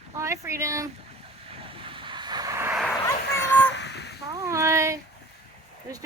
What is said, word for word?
Hi, Freedom. Hi, Freedom. Hi.